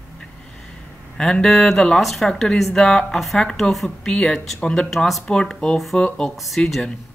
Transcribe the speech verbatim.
And uh, the last factor is the effect of pH on the transport of uh, oxygen.